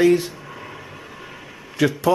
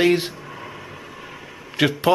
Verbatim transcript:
Please, just pause.